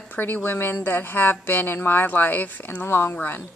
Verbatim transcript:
pretty women that have been in my life in the long run.